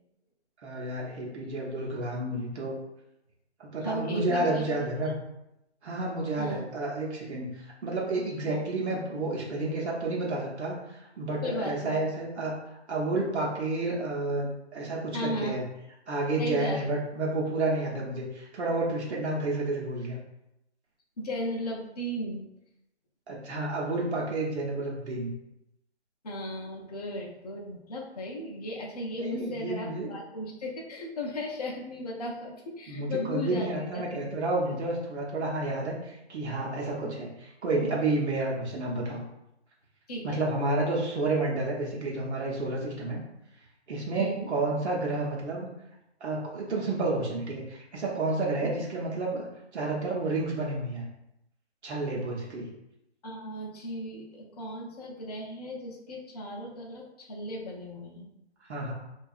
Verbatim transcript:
अ, यार एपीजे अब्दुल कलाम मुझे तो पता, हम मुझे याद है, एपीजे। मुझे याद है मैं। हाँ हाँ मुझे याद है, हाँ, अ, एक सेकेंड। मतलब एग्जैक्टली exactly मैं वो स्पेलिंग के साथ तो नहीं बता सकता, बट कोई बात ऐसा नहीं। है ऐसा अ, अबुल पाकिर, अ, ऐसा कुछ हाँ करके हाँ, है। आगे सही जैन है, बात। बट मैं वो पूरा नहीं आता मुझे। थोड़ा वो ट्विस्टेड नाम था, इस वजह से भूल गया। जैनुलब्दीन। अच्छा हाँ, अबुल पाकिर जैनुलब्दीन। हाँ, गुड गुड, मतलब भाई ये अच्छा, ये नहीं नहीं, मुझसे ये अगर आप मुझे सवाल पूछते तो मैं शायद नहीं बता पाती। मुझे मैं खुद भूल भी नहीं जाती आता, मैं कह कैसे। तो रहा हूँ, मुझे बस थोड़ा थोड़ा हाँ याद है कि हाँ ऐसा कुछ है। कोई नहीं, अभी मेरा क्वेश्चन आप बताओ। ठीक है। मतलब हमारा जो सौरमंडल है, बेसिकली जो हमारा सोलर सिस्टम है, इसमें हम्म। कौन सा ग्रह, मतलब अ, एकदम सिंपल क्वेश्चन है, ठीक है। ऐसा कौन सा ग्रह है जिसके मतलब चारों तरफ वो रिंग्स बनी हुई हैं, छल्ले बेसिकली। आ, जी, कौन सा ग्रह है जिसके चारों तरफ छल्ले बने हुए हैं? हाँ हाँ।